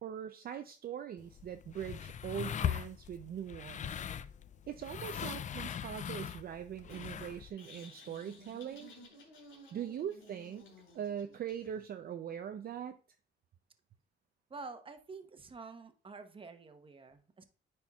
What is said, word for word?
or side stories that bridge old trends with new ones. It's almost like nostalgia is driving innovation in storytelling. Do you think uh, creators are aware of that? Well, I think some are very aware,